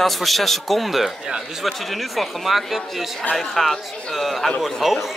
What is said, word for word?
Dat is voor zes seconden. Ja, dus wat je er nu van gemaakt hebt is, hij gaat, uh, hij wordt hoog.